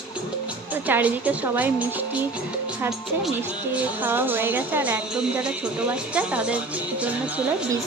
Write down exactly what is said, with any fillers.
তো চারিদিকে সবাই মিষ্টি খাচ্ছে, মিষ্টি খাওয়া হয়ে গেছে। আর একদম যারা ছোটো বাচ্চা তাদের জন্য ছিল